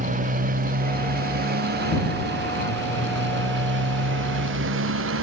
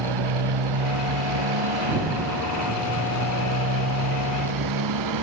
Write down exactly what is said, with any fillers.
(no speech)